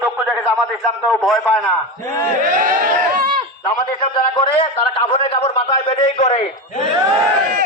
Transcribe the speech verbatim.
লক্ষ্য দেখে জামাত ইসলাম তো ভয় পায় না। জামাত ইসলাম যারা করে তারা কাপড়ের কাপড় মাথায় বেঁধেই করে।